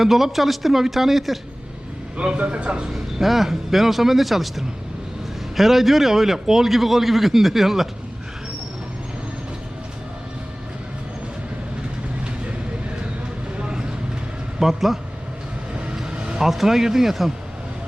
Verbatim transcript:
Dolap çalıştırma, bir tane yeter. Dolap zaten çalışmıyor. He, ben olsam ben de çalıştırmam. Her ay diyor ya öyle kol gibi kol gibi gönderiyorlar. Bantla. Altına girdin ya tam.